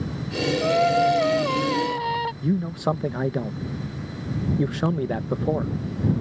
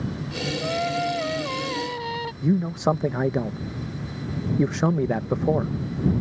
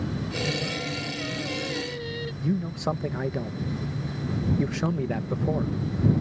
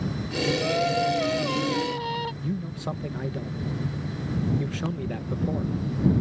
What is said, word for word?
You know something I don't. You've shown me that before.